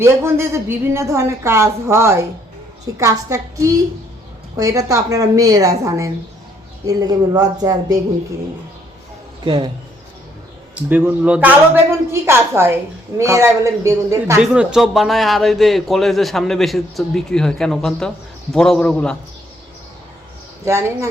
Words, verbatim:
বেগুন দিয়ে যে বিভিন্ন ধরনের কাজ হয়, সেই কাজটা কি এটা তো আপনারা মেয়েরা জানেন। এর লেগে আমি লজ্জা আর বেগুন কিনি না। কে বেগুন লজ্জা? কালো বেগুন কি কাজ হয়? মেয়েরা বলেন বেগুন দিয়ে কাজ, বেগুনের চপ বানায় আর এই যে কলেজের সামনে বেশি বিক্রি হয় কেন কোন তো বড় বড় গুলা জানি না।